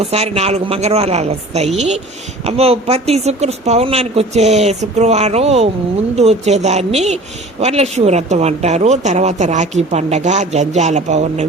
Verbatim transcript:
ఒకసారి నాలుగు మంగళవారాలు వస్తాయి. ప్రతి శుక్ర పౌర్ణానికి వచ్చే శుక్రవారం ముందు వచ్చేదాన్ని వరలక్ష్మి వ్రతం అంటారు. తర్వాత రాఖీ పండగ, జంజాల పౌర్ణమి,